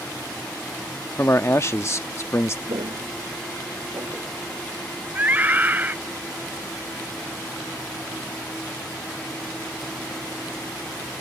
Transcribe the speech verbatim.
From our ashes springs